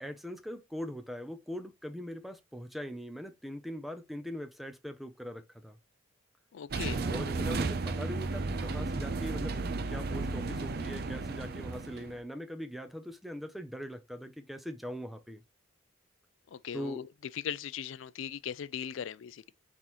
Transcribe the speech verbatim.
AdSense का जो code होता है, वो कोड कभी मेरे पास पहुँचा ही नहीं। मैंने तीन तीन बार तीन तीन वेबसाइट्स पे अप्रूव करा रखा था ओके। और इतना मुझे पता भी नहीं था कहाँ से जाके मतलब क्या पोस्ट ऑफिस होती है, कैसे जाके वहाँ से लेना है। ना मैं कभी गया था, तो इसलिए अंदर से डर लगता था कि कैसे जाऊँ वहाँ पे। ओके, तो वो डिफिकल्ट सिचुएशन होती है कि कैसे डील करें बेसिकली।